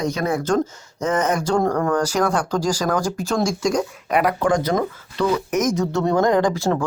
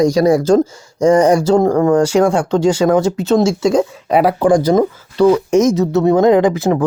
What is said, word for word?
এখানে একজন একজন সেনা থাকতো, যে সেনা হচ্ছে পিছন দিক থেকে অ্যাটাক করার জন্য। তো এই যুদ্ধ বিমানের এটা পিছনে